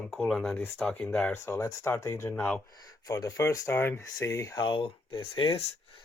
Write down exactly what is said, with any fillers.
coolant and it's stuck in there. So let's start the engine now for the first time, see how this is.